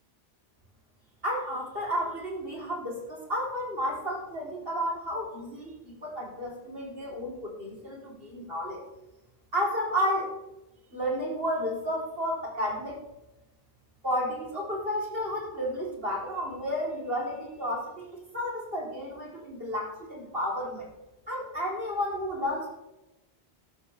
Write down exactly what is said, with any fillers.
And after everything we have discussed, I find myself thinking about how easily people underestimate their own potential to gain knowledge. As if I learning were reserved for academic bodies or professionals with privileged background, where in reality curiosity itself is the gateway to intellectual empowerment. And anyone who learns